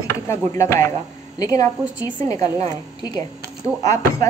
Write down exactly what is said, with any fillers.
कितना good luck आएगा, लेकिन आपको उस चीज़ से निकलना है, ठीक है। तो आपके पास